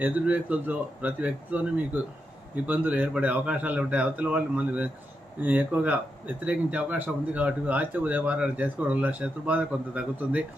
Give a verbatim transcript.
ఎదురు వ్యక్తులతో ప్రతి వ్యక్తితోనూ మీకు ఇబ్బందులు ఏర్పడే అవకాశాలు ఉంటాయి. అవతల వాళ్ళు మళ్ళీ ఎక్కువగా వ్యతిరేకించే అవకాశం ఉంది. కాబట్టి ఆత్య ఉదయపారాయణ చేసుకోవడం వల్ల శత్రుబాధ కొంత తగ్గుతుంది.